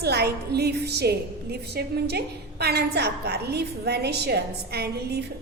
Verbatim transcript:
like leaf shape. Leaf shape म्हणजे पानांचा आकार. Leaf venation and leaf